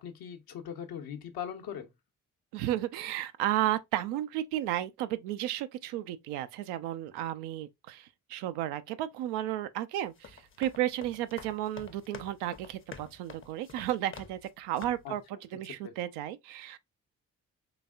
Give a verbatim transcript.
আপনি কি ছোটখাটো রীতি পালন করেন? আ তেমন রীতি নাই। তবে নিজস্ব কিছু রীতি আছে। যেমন আমি শোবার আগে বা ঘুমানোর আগে প্রিপারেশন হিসাবে যেমন দুই তিন ঘন্টা আগে খেতে পছন্দ করি। কারণ দেখা যায় যে খাওয়ার পর, পর যদি আমি আচ্ছা, শুতে যাই